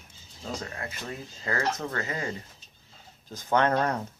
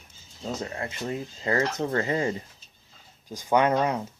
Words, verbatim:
Those are actually parrots overhead, just flying around.